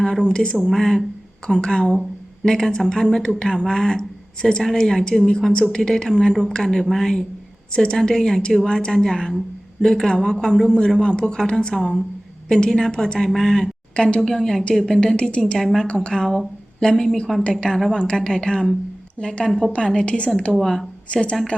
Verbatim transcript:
อารมณ์ที่สูงมากของเขาในการสัมภาษณ์เมื่อถูกถามว่าเสือจานและหยางจือมีความสุขที่ได้ทำงานร่วมกันหรือไม่เสือจานเรียกหยางจือว่าจานหยางโดยกล่าวว่าความร่วมมือระหว่างพวกเขาทั้งสองเป็นที่น่าพอใจมากการยกย่องหยางจือเป็นเรื่องที่จริงใจมากของเขาและไม่มีความแตกต่างระหว่างการถ่ายทำและการพบปะในที่ส่วนตัวเสือจาน